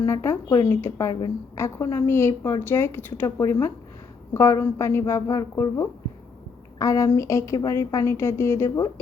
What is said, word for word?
রান্নাটা করে নিতে পারবেন। এখন আমি এই পর্যায়ে কিছুটা পরিমাণ গরম পানি ব্যবহার করব, আর আমি একেবারে পানিটা দিয়ে দেব।